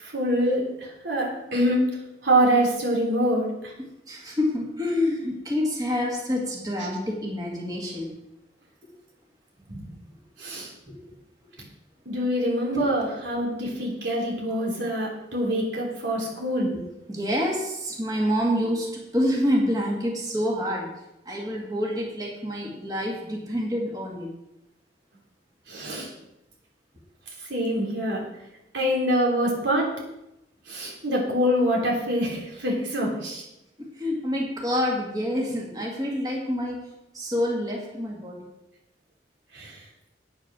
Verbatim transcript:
full uh, horror story mode. Kids have such dramatic imagination. Do you remember how difficult it was uh, to wake up for school? Yes, my mom used to pull my blanket so hard. I would hold it like my life depended on it. Same here. And the worst part, the cold water fa- face wash. Oh my god, yes. I felt like my soul left my body.